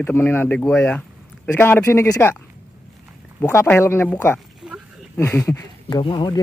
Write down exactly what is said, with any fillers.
Temenin adek gua ya. Rizka ngadep sini Rizka. Buka apa helmnya, buka. Gak mau dia.